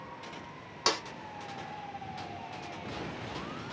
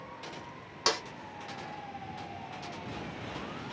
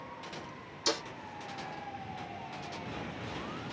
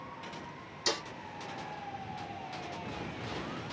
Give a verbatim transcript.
(no speech)